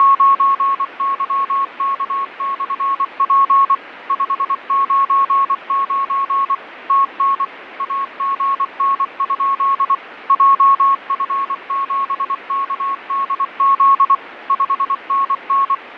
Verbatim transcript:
(no speech)